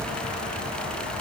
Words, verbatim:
(no speech)